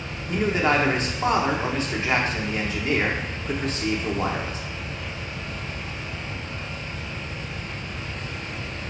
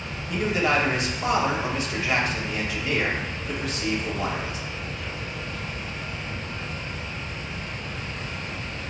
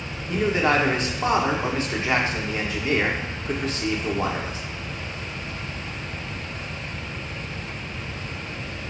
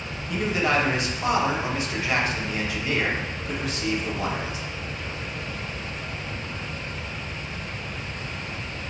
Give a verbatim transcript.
He knew that either his father or Mister Jackson, the engineer, could receive the wireless.